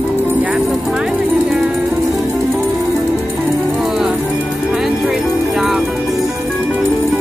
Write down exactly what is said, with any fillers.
Yeah, so mine are you guys. Oh, one hundred dollars.